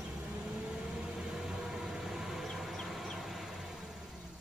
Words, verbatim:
(no speech)